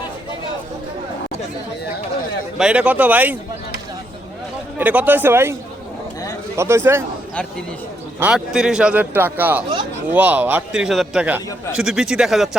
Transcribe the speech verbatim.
ভাই এটা কত ভাই? এটা কত হয়েছে ভাই? কত হয়েছে? আটত্রিশ আটত্রিশ হাজার টাকা। ওয়াও, আটত্রিশ হাজার টাকা। শুধু বিচি দেখা যাচ্ছে।